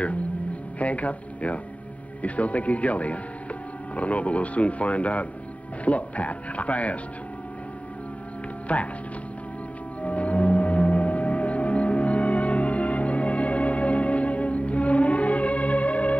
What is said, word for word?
Here. Handcuffed? Yeah. You still think he's guilty, huh? I don't know, but we'll soon find out. Look, Pat. Fast. Fast.